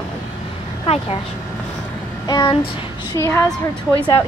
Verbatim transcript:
Hi, Cash. And she has her toys out